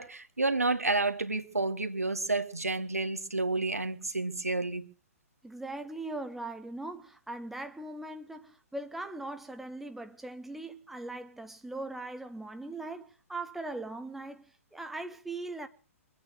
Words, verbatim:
you're not allowed to be forgive yourself gently, slowly, and sincerely. Exactly, you're right, you know, and that moment will come not suddenly but gently, unlike the slow rise of morning light after a long night. Yeah, I feel